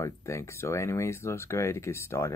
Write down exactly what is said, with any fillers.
I think so. Anyways, let's go ahead and get started.